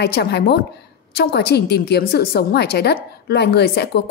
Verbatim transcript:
hai trăm hai mươi mốt. Trong quá trình tìm kiếm sự sống ngoài trái đất, loài người sẽ có